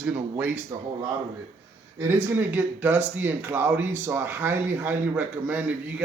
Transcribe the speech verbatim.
going to waste a whole lot of it. It is going to get dusty and cloudy, so I highly, highly recommend if you guys